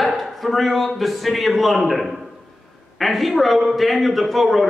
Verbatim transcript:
through the city of London. And he wrote, Daniel Defoe wrote